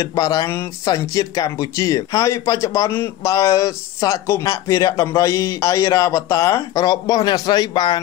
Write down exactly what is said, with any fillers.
bà đang sành chiết Campuchia haiปัจจุบันบาสกุมอภิรดำไรไอราวัตตารอบบ่อเนสไรบาน